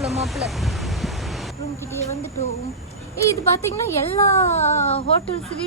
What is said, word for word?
மாப்பிள்ள ரூம் கிட்டே வந்துட்டோம். இது பார்த்தீங்கன்னா எல்லா ஹோட்டல்ஸ்